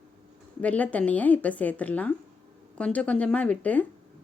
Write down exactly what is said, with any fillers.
வெள்ளை தண்ணியை இப்போ சேர்த்துடலாம். கொஞ்சம் கொஞ்சமாக விட்டு